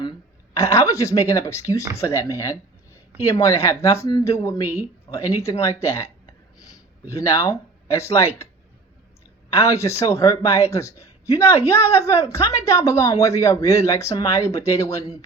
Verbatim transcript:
I was just making up excuses for that man. He didn't want to have nothing to do with me or anything like that. You know? It's like, I was just so hurt by it because, you know, y'all ever comment down below on whether y'all really like somebody, but they didn't